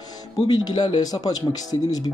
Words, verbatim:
Bu bilgilerle hesap açmak istediğiniz bir